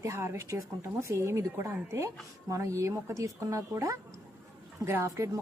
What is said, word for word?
Harvest చేసుకుంటామో same ఇది కూడా అంతే. మనం ఏ మొక్క తీసుకున్నా కూడా గ్రాఫ్టెడ్